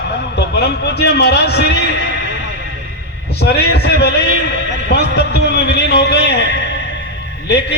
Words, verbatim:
तो परम पूज्य महाराज श्री शरीर से भले ही पांच तत्वों में विलीन हो गए हैं, लेकिन